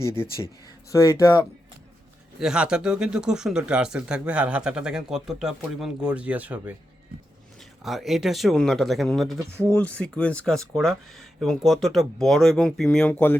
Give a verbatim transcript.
দিয়ে দিচ্ছি। সো এটা এই হাতাতেও কিন্তু খুব সুন্দর টার্সেল থাকবে, আর হাতাটা দেখেন কতটা পরিমাণ গর্জিয়াস হবে। আর এটা হচ্ছে ওড়নাটা, দেখেন ওড়নাটাতে ফুল সিকোয়েন্স কাজ করা এবং কতটা বড় এবং প্রিমিয়াম কোয়ালিটি